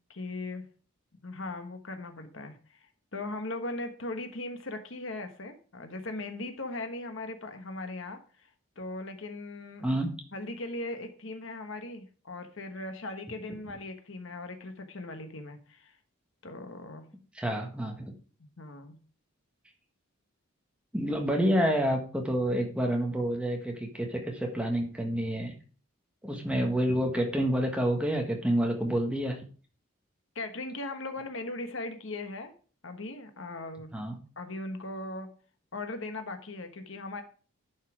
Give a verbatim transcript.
कि हाँ वो करना पड़ता है। तो हम लोगों ने थोड़ी थीम्स रखी है ऐसे, अ, जैसे मेहंदी तो है नहीं हमारे पा- हमारे यहाँ, तो लेकिन हाँ। हल्दी के लिए एक थीम है हमारी, और फिर शादी के दिन वाली एक थीम है, और एक रिसेप्शन वाली थीम है। तो अच्छा। हाँ। हाँ। मतलब बढ़िया है, आपको तो एक बार अनुभव हो जाएगा कि कैसे कैसे प्लानिंग करनी है। उसमें वो वो कैटरिंग वाले का हो गया, कैटरिंग वाले को बोल दिया। कैटरिंग के हम लोगों ने मेनू डिसाइड किए हैं अभी। अ, हाँ। अभी उनको ऑर्डर देना बाकी है, क्योंकि हमारे